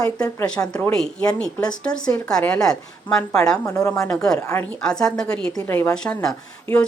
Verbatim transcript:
आयुक्त प्रशांत रोडे यांनी cluster sale कार्यालयात मानपाडा, मनोरमा नगर आणि आझाद नगर येथील रहिवाशांना योजना